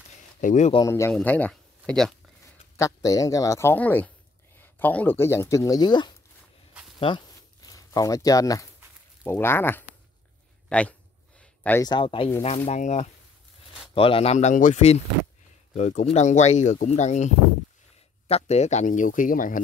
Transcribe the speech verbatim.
Thì quý con nông dân mình thấy nè, thấy chưa, cắt tỉa cái là thoáng liền, thoáng được cái dàn chân ở dưới đó. Còn ở trên nè, bộ lá nè, đây. Tại sao? Tại vì Nam đang uh, gọi là Nam đang quay phim, rồi cũng đang quay, rồi cũng đang cắt tỉa cành, nhiều khi cái màn hình